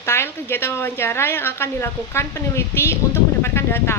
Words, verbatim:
detail kegiatan wawancara yang akan dilakukan peneliti untuk mendapatkan data.